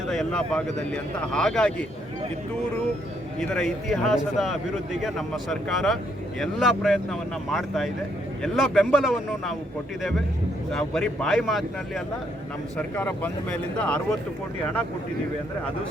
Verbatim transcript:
ಎಲ್ಲ ಭಾಗದಲ್ಲಿ ಅಂತ. ಹಾಗಾಗಿ ಕಿತ್ತೂರು ಇದರ ಇತಿಹಾಸದ ಅಭಿವೃದ್ಧಿಗೆ ನಮ್ಮ ಸರ್ಕಾರ ಎಲ್ಲ ಪ್ರಯತ್ನವನ್ನು ಮಾಡ್ತಾ ಇದೆ. ಎಲ್ಲ ಬೆಂಬಲವನ್ನು ನಾವು ಕೊಟ್ಟಿದ್ದೇವೆ. ನಾವು ಬರೀ ಬಾಯಿ ಮಾತಿನಲ್ಲಿ ಅಲ್ಲ, ನಮ್ಮ ಸರ್ಕಾರ ಬಂದ ಮೇಲಿಂದ ಅರವತ್ತು ಕೋಟಿ ಹಣ ಕೊಟ್ಟಿದ್ದೀವಿ ಅಂದರೆ ಅದು